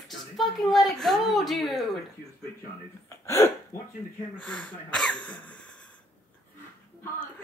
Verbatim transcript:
Just fucking let it go, dude. Watching the camera say hello.